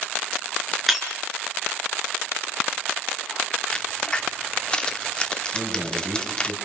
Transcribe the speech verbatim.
Alrighty.